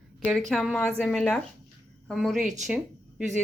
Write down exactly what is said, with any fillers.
Gereken malzemeler hamuru için yüz